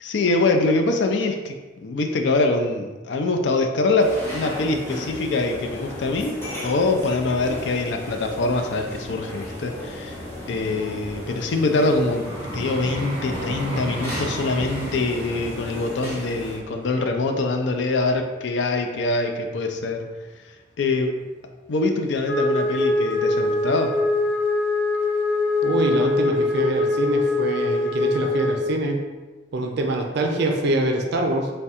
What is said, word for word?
Sí, bueno, lo que pasa a mí es que, viste que ahora con- a mí me gusta o descargar la- una peli específica de que me gusta a mí, o ponerme a ver qué hay en las plataformas a ver qué surge, ¿viste? Eh, pero siempre tardo como, te digo, veinte, treinta minutos solamente eh, con el botón del control remoto dándole a ver qué hay, qué hay, qué puede ser. Eh, ¿vos viste últimamente alguna peli que te haya gustado? Uy, la última que fui a ver al cine fue, que de hecho la fui a ver al cine, por un tema de nostalgia, fui a ver Star Wars.